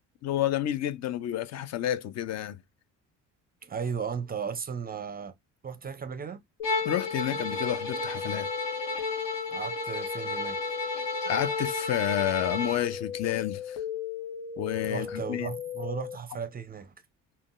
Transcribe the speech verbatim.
هو جميل جدا وبيبقى فيه حفلات وكده يعني. ايوه انت اصلا آه، رحت هناك قبل كده؟ رحت هناك قبل كده وحضرت حفلات. قعدت فين هناك؟ قعدت في آه، امواج وتلال رحت والعلمين. ورحت ورحت حفلات إيه هناك؟